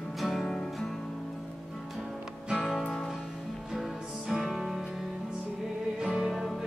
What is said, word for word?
(no speech)